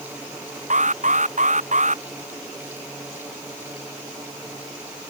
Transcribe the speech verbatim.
(no speech)